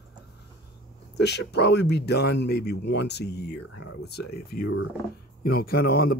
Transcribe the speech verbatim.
This should probably be done maybe once a year, I would say. If you're, you know, kind of on the